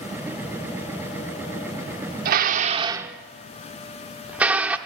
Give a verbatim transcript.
(no speech)